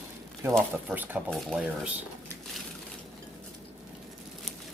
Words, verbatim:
peel off the first couple of layers.